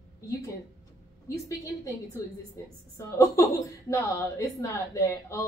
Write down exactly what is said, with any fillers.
you can you speak anything into existence. So no, it's not that, oh,